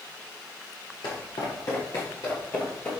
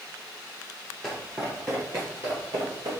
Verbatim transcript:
(no speech)